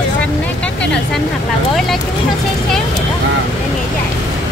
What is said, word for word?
Xanh ấy, các cái đậu xanh hoặc là gói lá chuối nó xém xéo vậy đó. À. Em nghĩ vậy.